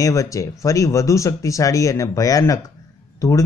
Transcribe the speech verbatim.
એ વચ્ચે ફરી વધુ શક્તિશાળી અને ભયાનક ધૂળ